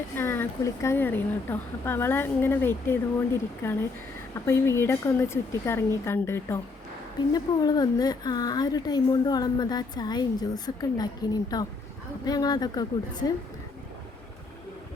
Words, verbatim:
കുളിക്കാൻ കയറിയിരുന്നു കേട്ടോ. അപ്പോൾ അവളെ ഇങ്ങനെ വെയിറ്റ് ചെയ്തുകൊണ്ടിരിക്കുകയാണ്. അപ്പോൾ ഈ വീടൊക്കെ ഒന്ന് ചുറ്റിക്കറങ്ങി കണ്ടു കേട്ടോ. പിന്നെ ഇപ്പോൾ അവൾ വന്ന് ആ ഒരു ടൈം കൊണ്ട് വളർന്നത് ആ ചായയും ജ്യൂസൊക്കെ ഉണ്ടാക്കിനി കേട്ടോ. അപ്പോൾ ഞങ്ങളതൊക്കെ കുടിച്ച്